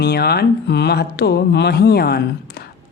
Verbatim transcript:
Miyan Mahato महियान।